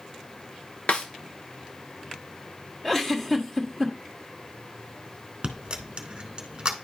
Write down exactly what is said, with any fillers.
(no speech)